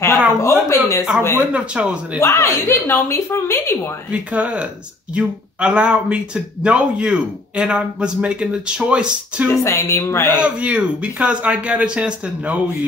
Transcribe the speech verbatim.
path of openness have, I with. wouldn't have chosen it. Why? You didn't know me from anyone. Because you allowed me to know you, and I was making the choice to this ain't even right. love you because I got a chance to know you.